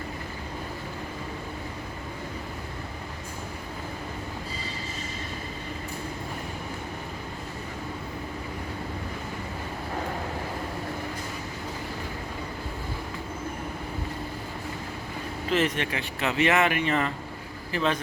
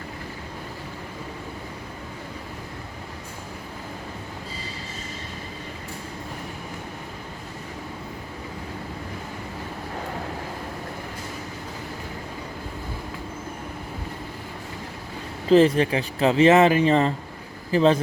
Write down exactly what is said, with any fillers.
Tu jest jakaś kawiarnia, chyba